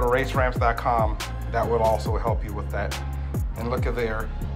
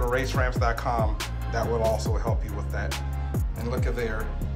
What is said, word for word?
race ramps dot com, that will also help you with that. And look at there,